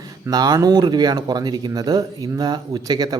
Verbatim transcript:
നാനൂറ് രൂപയാണ് കുറഞ്ഞിരിക്കുന്നത്. ഇന്ന് ഉച്ചയ്ക്കത്തെ